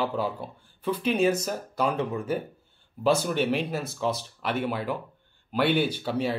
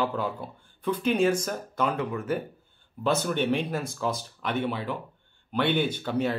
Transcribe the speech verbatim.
ப்ராப்பராக இருக்கும். ஃபிஃப்டீன் இயர்ஸை தாண்டும் பொழுது பஸ்ஸுடைய மெயின்டெனன்ஸ் காஸ்ட் அதிகமாகிடும், மைலேஜ் கம்மியாகிடும்.